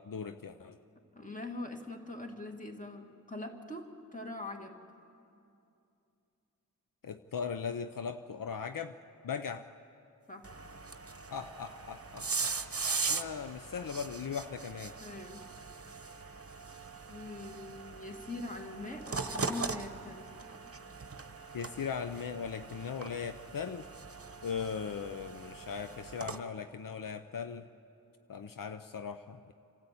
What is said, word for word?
دورك يلا. ما هو اسم الطائر الذي إذا قلبته ترى عجب؟ الطائر الذي قلبته أرى عجب، بجع. صح. آه آه آه آه. ما مش سهلة برضه، ليه واحدة كمان. يسير على الماء ولكنه لا يبتل. يسير على الماء ولكنه لا يبتل. أه مش عارف. يسير على الماء ولكنه لا يبتل، لا مش عارف الصراحة.